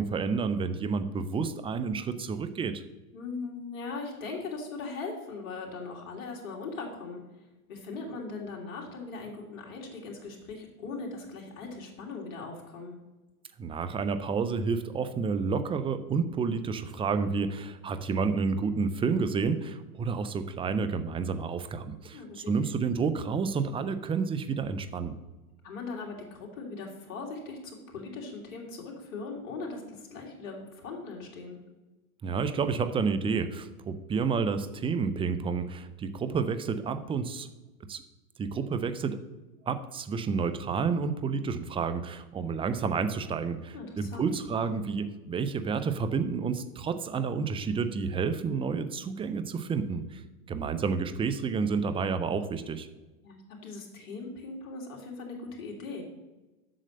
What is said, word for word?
verändern, wenn jemand bewusst einen Schritt zurückgeht? Hm, ja, ich denke, das würde helfen, weil dann auch alle erstmal runterkommen. Wie findet man denn danach dann wieder einen guten Einstieg ins Gespräch, ohne dass gleich alte Spannungen wieder aufkommen? Nach einer Pause hilft offene, lockere, unpolitische Fragen wie: Hat jemand einen guten Film gesehen? Oder auch so kleine gemeinsame Aufgaben. Ja, gute So nimmst Idee. du den Druck raus und alle können sich wieder entspannen. Kann man dann aber die Gruppe wieder vorsichtig zu politischen Themen zurückführen, ohne dass das gleich wieder Fronten entstehen? Ja, ich glaube, ich habe da eine Idee. Probier mal das Themen-Ping-Pong. Die Gruppe wechselt ab und z- z- die Gruppe wechselt ab zwischen neutralen und politischen Fragen, um langsam einzusteigen. Ja, interessant. Impulsfragen wie: Welche Werte verbinden uns trotz aller Unterschiede? Die helfen, neue Zugänge zu finden. Gemeinsame Gesprächsregeln sind dabei aber auch wichtig. Ja, ich glaube, dieses Themen-Ping-Pong ist auf jeden Fall eine gute Idee.